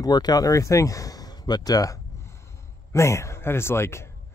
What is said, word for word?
workout and everything, but uh, man, that is like